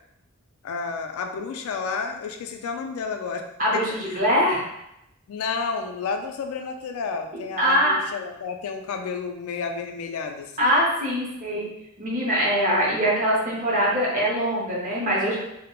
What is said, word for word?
A, a bruxa lá, eu esqueci até o nome dela agora. A bruxa de Blair? Não, lá do Sobrenatural. Tem a ah. bruxa, ela tem um cabelo meio avermelhado, assim. Ah, sim, sei. Menina, é, e aquelas temporadas é longa, né? Mas eu